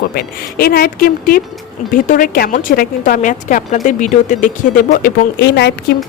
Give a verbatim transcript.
করবেন। এই নাইট ক্রিমটি ভিতরে কেমন সেটা কিন্তু আমি আজকে আপনাদের ভিডিওতে দেখিয়ে দেব এবং এই নাইট ক্রিম